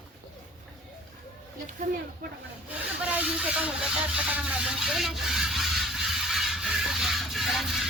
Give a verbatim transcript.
Para yung sa panghulat at patang mabang ko na.